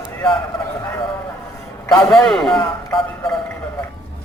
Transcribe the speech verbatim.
Kasay